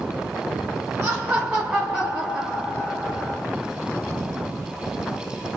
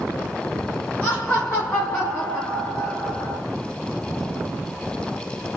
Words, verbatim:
(no speech)